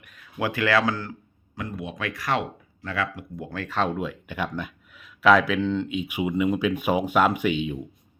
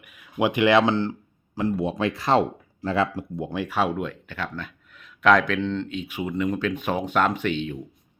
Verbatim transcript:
งวดที่แล้วมันมันบวกไม่เข้านะครับบวกไม่เข้าด้วยนะครับนะกลายเป็นอีกสูตรหนึ่งมันเป็นสองสามสี่อยู่